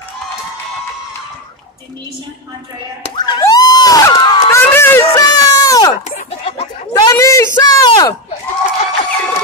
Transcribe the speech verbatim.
Denise Andrea. Denise! Denise!